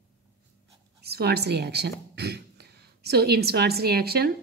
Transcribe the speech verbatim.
Schwarz reaction. So in Schwarz reaction,